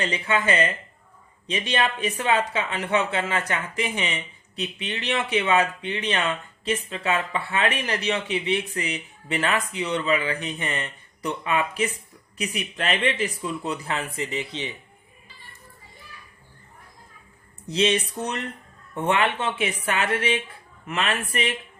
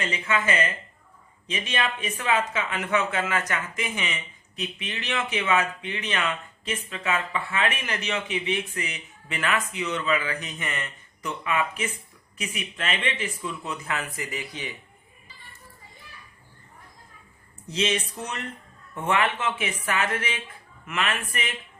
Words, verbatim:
लिखा है, यदि आप इस बात का अनुभव करना चाहते हैं कि पीढ़ियों के बाद पीढ़ियां किस प्रकार पहाड़ी नदियों के वेग से विनाश की ओर बढ़ रही हैं, तो आप किस किसी प्राइवेट स्कूल को ध्यान से देखिए। ये स्कूल बालकों के शारीरिक, मानसिक